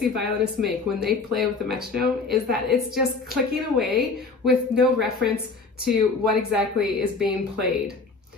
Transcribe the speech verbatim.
the violinists make when they play with the metronome is that it's just clicking away with no reference to what exactly is being played.